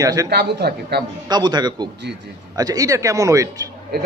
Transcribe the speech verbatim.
আসেন কাবু থাকে কাবু কাবু থাকে খুব জি জি আচ্ছা এইটা কেমন ওয়েট